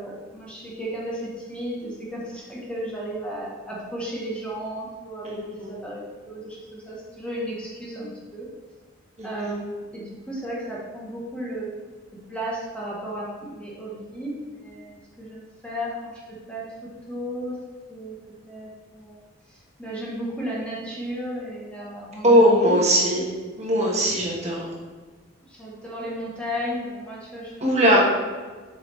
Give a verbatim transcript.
Moi, je suis quelqu'un d'assez timide, c'est comme ça que j'arrive à approcher les gens, toujours avec des appareils photo, des choses comme ça. C'est toujours une excuse un petit peu. Yes. Euh, et du coup, c'est vrai que ça prend beaucoup de place par rapport à mes hobbies. Et ce que j'aime faire quand je fais pas de photos, c'est peut-être... Ben, j'aime beaucoup la nature et la... Oh, moi aussi. Moi aussi, j'adore. J'adore les montagnes. Moi, tu vois, je... Oula